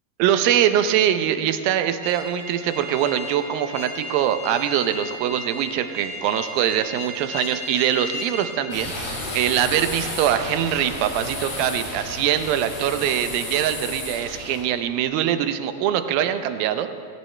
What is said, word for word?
Lo sé, lo sé, y, y está, está muy triste porque, bueno, yo como fanático ávido de los juegos de Witcher, que conozco desde hace muchos años, y de los libros también, el haber visto a Henry Papacito Cavill haciendo el actor de, de Geralt de Rivia es genial, y me duele durísimo, uno, que lo hayan cambiado,